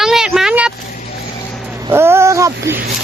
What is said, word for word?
ต้องแหลกมันครับเออครับ